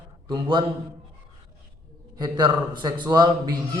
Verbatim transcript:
tumbuhan heteroseksual biji